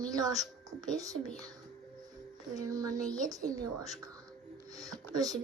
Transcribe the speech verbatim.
Мілашку купив собі. У мене є ця мілашка. Купив собі